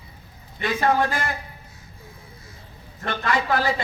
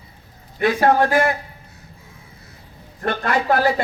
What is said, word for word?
देशामध्ये काय चाललंय